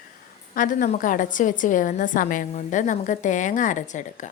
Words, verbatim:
അത് നമുക്ക് അടച്ച് വെച്ച് വേവുന്ന സമയം കൊണ്ട് നമുക്ക് തേങ്ങ അരച്ചെടുക്കാം.